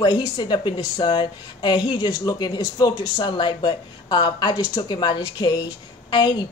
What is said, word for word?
But he's sitting up in the sun, and he just looking, his filtered sunlight, but uh, I just took him out of his cage. Ain't he